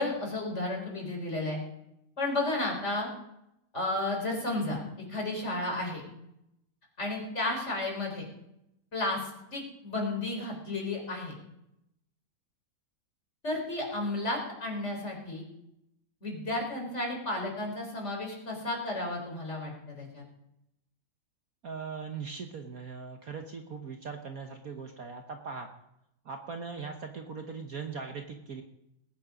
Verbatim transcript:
तर असं उदाहरण तुम्ही इथे दिलेलं आहे. पण बघा ना आता अ, जर समजा एखादी शाळा आहे आणि त्या शाळेमध्ये प्लास्टिक बंदी घातलेली आहे. तर ती अंमलात आणण्यासाठी विद्यार्थ्यांचा आणि पालकांचा समावेश कसा करावा तुम्हाला वाटतं त्याच्यात? अ, निश्चितच न अ, खरंच ही खूप विचार करण्यासारखी गोष्ट आहे. आता पहा, आपण अ, ह्यासाठी कुठेतरी जनजागृती केली